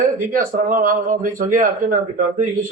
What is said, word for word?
திவ்யாஸ்திரம்லாம் வாங்கணும் அப்படின்னு சொல்லி அர்ஜுனன் கிட்ட வந்து